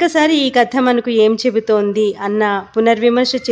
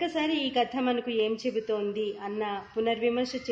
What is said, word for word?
ఒక్కసారి ఈ కథ మనకు ఏం చెబుతోంది అన్న పునర్విమర్శ